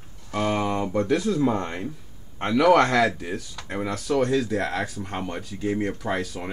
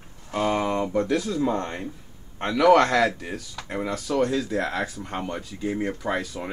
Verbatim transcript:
Uh, but this was mine. I know I had this, and when I saw his there, I asked him how much. He gave me a price on it.